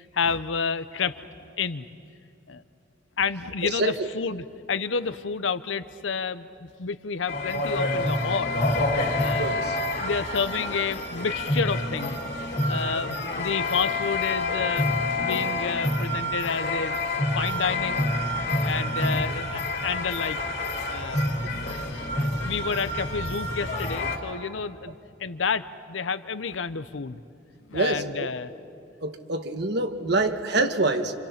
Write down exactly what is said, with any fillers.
have uh, crept in. And you know the Exactly. food, and you know the food outlets uh, which we have plenty of in Lahore. Uh, they are serving a mixture of things. Uh, the fast food is uh, being uh, presented as a fine dining and uh, and the like. Uh, we were at Cafe Zouk yesterday, so you know in that they have every kind of food, Yes. and uh, Okay. Okay. Look, like health wise,